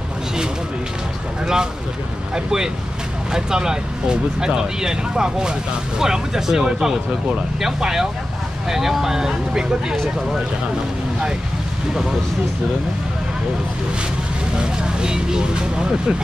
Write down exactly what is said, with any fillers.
是，还拉，还背，还十来。我不知道。还十二来，两百块来。过来我们只小的放。车过来。两百哦，哎，两百来，这边个点。哎，四十了呢？我五十。嗯。